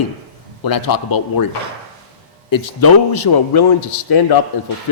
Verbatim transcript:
when I talk about warriors. It's those who are willing to stand up and fulfill